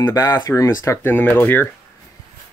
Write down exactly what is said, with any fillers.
And the bathroom is tucked in the middle here.